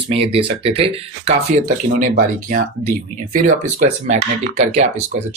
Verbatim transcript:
इसमें ये दे सकते थे, काफी हद तक इन्होंने बारीकियां दी हुई हैं। फिर आप इसको ऐसे मैग्नेटिक करके आप इसको ऐसे